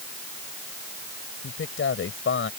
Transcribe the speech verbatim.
He picked out a fine